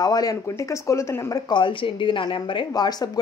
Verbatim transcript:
కావాలి అనుకుంటే ఇక్కడ స్క్రోల్ అవుతున్న నెంబర్కి కాల్ చేయండి. ఇది నా నెంబరే. వాట్సాప్